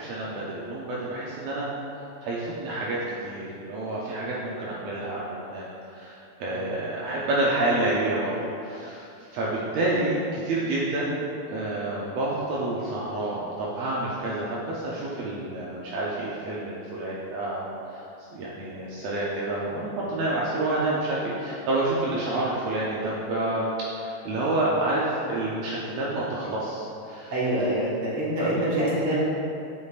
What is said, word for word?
عشان أبدأ اليوم بد باحس إن أنا هيفوتني حاجات كتير، اللي هو في حاجات ممكن أعملها م آآ ح بدل الحياة الليلية برضه، فبالتالي كتير جدًا آآ بافضل سهران، طَب هاعمل كذا، طَب بس هاشوف ال مش عارف إيه الفيلم الفلاني ده س يعني السريع كده، وأنا برضه نايم على السرير وهانام مش عارف إيه، طَب أشوف الإشعار الفلاني، طَب اللي هو عارف المشتتات ما بتخلصش. أيوه، أيوه، أنت أنت ف أنت مش عايز تنام؟